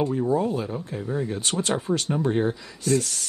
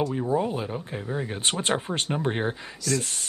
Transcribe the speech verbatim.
Oh, we roll it. Okay, very good. So what's our first number here? It is